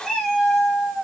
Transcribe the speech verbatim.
(no speech)